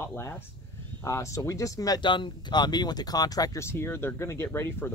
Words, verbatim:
last. Uh, so we just met done uh, meeting with the contractors here. They're going to get ready for the